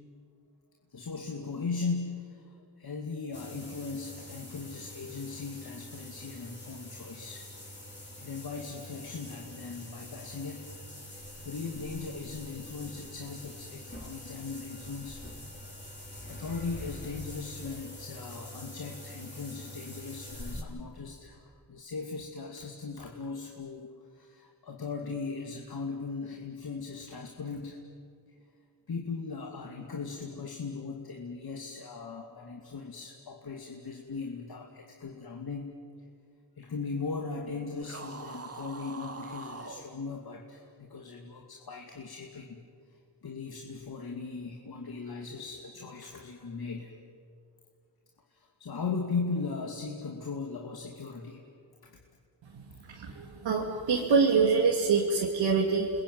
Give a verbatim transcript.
The social cohesion, healthy uh, influence encourages agency, transparency, and informed choice. It invites reflection rather than bypassing it. The real danger isn't influence itself, it's it's unexamined influence. Authority is dangerous when it's uh, unchecked, influence is dangerous when it's unnoticed. The safest uh, systems are those who authority is accountable, influence is transparent. People uh, are encouraged to question both in yes, uh, when influence operates invisibly and without ethical grounding. It can be more uh, dangerous than authority, not because it is stronger, but because it works quietly, shaping beliefs before anyone realizes a choice was even made. So, how do people uh, seek control or security? Uh, people usually seek security